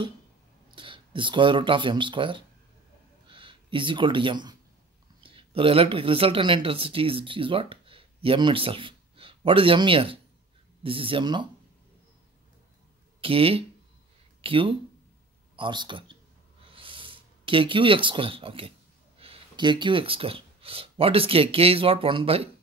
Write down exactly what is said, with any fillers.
the square root of m square is equal to m. The electric resultant intensity is, is what? M itself. What is m here? This is m now. K, Q, R square. K, Q, X square. Okay. K, Q, X square. What is K? K is what? one by